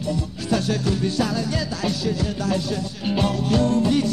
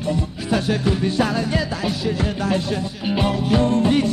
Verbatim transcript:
Chcę się kupić, ale nie daj się, nie daj się omówić.